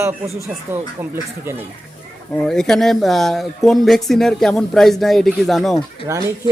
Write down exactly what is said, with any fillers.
পশু স্বাস্থ্য কমপ্লেক্স থেকে নেই। এখানে কোন ভ্যাকসিনের কেমন প্রাইস নেয় এটি কি জানো? রানী